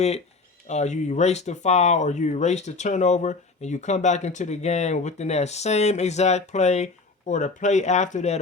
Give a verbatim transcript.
it, uh, you erase the file or you erase the turnover, and you come back into the game within that same exact play or the play after that